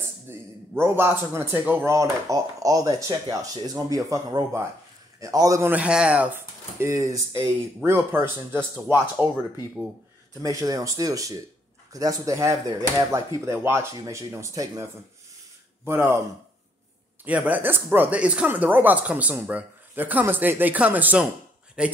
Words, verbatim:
The robots are going to take over all that all, all that checkout shit. It's going to be a fucking robot. And all they're going to have is a real person just to watch over the people to make sure they don't steal shit. Because that's what they have there. They have, like, people that watch you, make sure you don't take nothing. But, um, yeah, but that's, bro, it's coming. The robots coming soon, bro. They're coming, they, they coming soon.